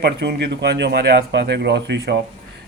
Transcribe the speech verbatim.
परचून की दुकान जो हमारे आसपास है, ग्रॉसरी शॉप,